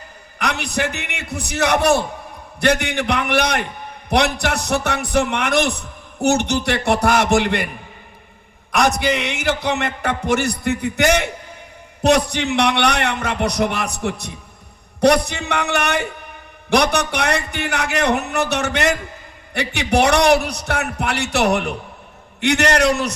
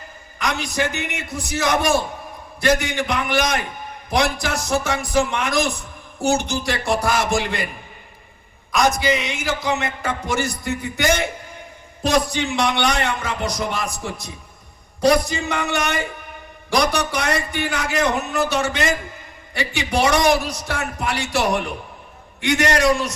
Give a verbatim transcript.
আমি সেদিনই খুশি হব যেদিন বাংলায় পঞ্চাশ শতাংশ মানুষ উর্দুতে কথা বলবেন। আজকে এই রকম একটা পরিস্থিতিতে পশ্চিম বাংলায় আমরা বসবাস করছি। পশ্চিম বাংলায় গত কয়েকদিন আগে হন্য ধর্মের একটি বড় অনুষ্ঠান পালিত হলো, ঈদের অনুষ্ঠান।